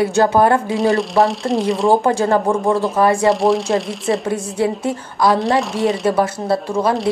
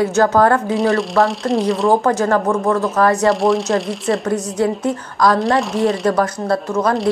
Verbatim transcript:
Жапаров Дүйнөлүк банктын Европа жана Борбордук Азия боюнча вице-президенти Анна Берде башында турган